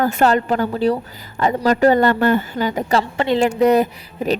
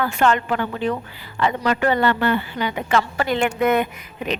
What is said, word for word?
Solve பண்ண முடியும். அது மட்டும் இல்லாமல் நான் அந்த கம்பெனிலேருந்து